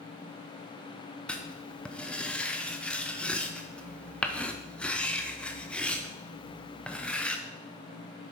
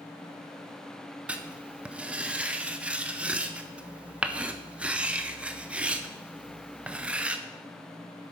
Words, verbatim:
(no speech)